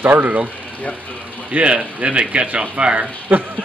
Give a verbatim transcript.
Started them. Yep. Yeah, then they catch on fire.